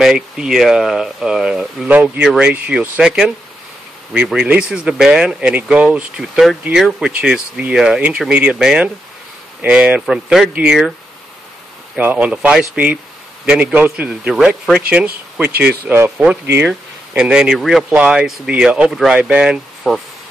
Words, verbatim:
make the uh, uh, low gear ratio second. We releases the band and it goes to third gear, which is the uh, intermediate band. And from third gear uh, on the five speed, then it goes to the direct frictions, which is uh, fourth gear, and then it reapplies the uh, overdrive band for